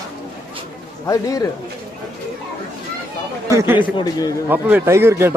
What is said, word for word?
அது டீர் அப்பவே டைகர் கேட்டா